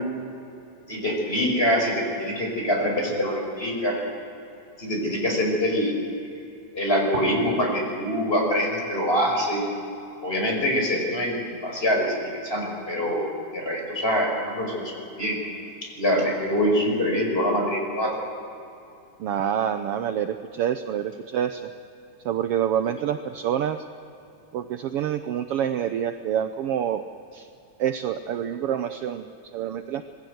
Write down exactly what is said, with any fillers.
si te explica, si te tienes que explicar tres veces, te lo explica, si te tienes que hacer el, el algoritmo para que tú aprendas, te lo hace. Obviamente que excepto en parciales, en exámenes, pero de resto, o sea, los profesores son bien. La verdad es que voy súper bien, toda la materia en cuatro. Nada, nada, me alegra escuchar eso, me alegra escuchar eso. O sea, porque normalmente las personas, porque eso tienen en común todas las ingenierías, que dan como eso, algoritmo de programación. O sea, realmente las